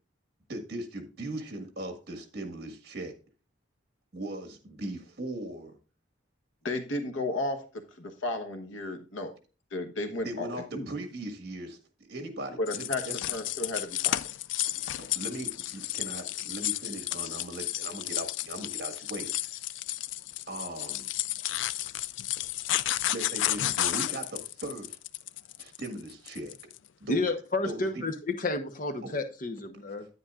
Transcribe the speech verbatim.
the distribution of the stimulus check was before. They didn't go off the the following year. No, they, they went, they went off, off the previous years. Anybody? But a tax return still had to be filed. Let me can I let me finish, son. I'm gonna let I'm gonna get out. I'm gonna get out your way. Um, let's say when we got the first stimulus check. Those, yeah, first stimulus it came before the tax season, man.